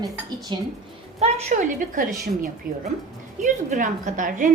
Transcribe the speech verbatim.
için ben şöyle bir karışım yapıyorum. yüz gram kadar